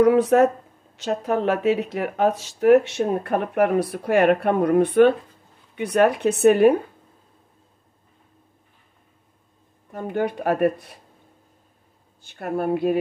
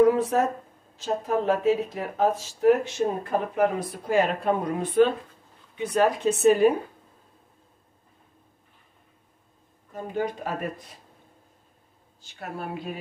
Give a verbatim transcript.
Hamurumuza çatalla delikler açtık. Şimdi kalıplarımızı koyarak hamurumuzu güzel keselim. Tam dört adet çıkarmam gerekiyor.